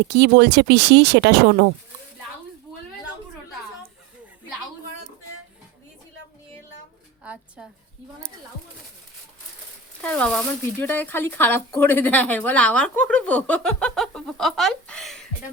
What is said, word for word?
কি বলছে পিসি সেটা শোনো। আচ্ছা কি বানাতে লাউ বানাতে? হ্যাঁ বাবা আমার ভিডিওটাকে খালি খারাপ করে দেয়, বলে আবার করবো বল।